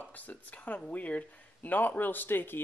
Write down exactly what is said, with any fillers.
because it's kind of weird. Not real sticky.